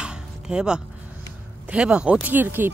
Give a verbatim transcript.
대박 대박. 어떻게 이렇게